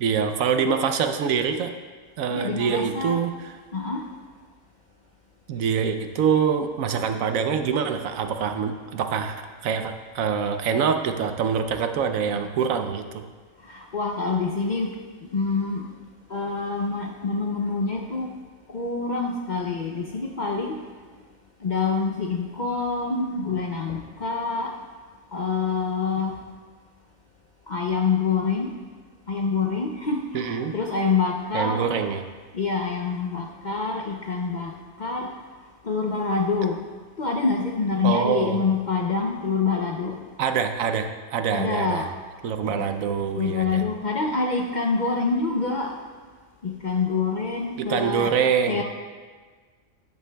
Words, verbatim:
Iya, kalau di Makassar sendiri Kak, eh, Di dia itu Makassar, heeh. dia itu masakan Padangnya gimana Kak? Apakah men- apakah kayak eh, enak gitu atau menurut Kakak tuh ada yang kurang gitu? Wah, kalau di sini mm, eh, menu-menunya itu kurang sekali. Di sini paling daun singkong, gulai nangka, eh, ayam goreng, ayam goreng, Mm-mm. terus ayam Ayam bakar, goreng ya. iya ayam bakar, ikan bakar, telur balado. Itu ada nggak sih sebenarnya di menu Oh, Padang telur balado? ada, ada, ada, ada, ada. Ada Telur balado, telur ya ada. balado. Kadang ada ikan goreng juga, ikan goreng Ikan kayak goreng.